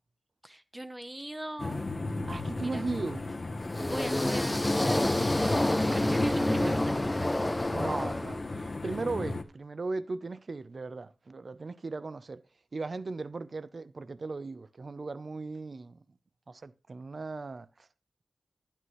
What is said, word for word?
Yo no he ido. Ay, ¿Tú no has mira, ido? voy a, voy a, voy a repetir el primero ve. No, primero ve, primero ve, tú tienes que ir, de verdad, de verdad, tienes que ir a conocer. Y vas a entender por qué te, por qué te lo digo. Es que es un lugar muy, no sé, tiene una,